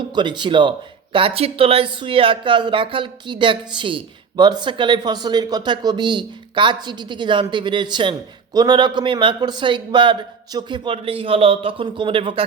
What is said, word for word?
করেছিল। গাছের তলায় শুয়ে আকাশ রাখাল কি দেখছে? বর্ষাকালে ফসলের কথা কবি কার চিঠি থেকে জানতে পেরেছেন। কোনো রকমে মাকড়সা একবার চোখে পড়লেই হলো, তখন কোমরে পোকা